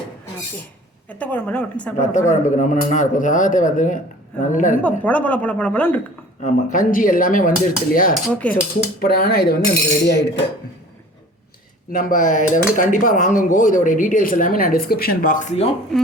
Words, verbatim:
Okay வெத்த குழம்புலாம் ஒட்டி சாப்பிட்டா வெத்த குழம்புக்கு நம்ம நல்லா இருக்கும். சாதத்தை வந்து நல்லா ரொம்ப பொல பொல பொல பொல பொலன்னு இருக்கு. ஆமாம், கஞ்சி எல்லாமே வந்துடுச்சு இல்லையா? ஓகே, ஸோ சூப்பரான இது வந்து நமக்கு ரெடி ஆகிடுது. நம்ம இதை வந்து கண்டிப்பாக வாங்குங்கோ. இதோடைய டீட்டெயில்ஸ் எல்லாமே நான் டிஸ்கிரிப்ஷன் பாக்ஸ்லையும்